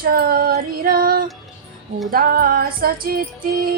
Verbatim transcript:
शरीर उदास चित्ती